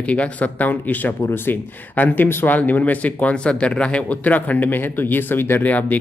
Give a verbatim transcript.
रखिएगा सत्तावन ईसा पूर्व से। अंतिम सवाल, निम्न में से कौन सा दर्रा है उत्तराखंड में है, तो ये सभी दर्रे आप देख